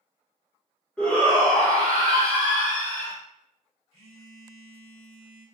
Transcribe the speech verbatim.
(no speech)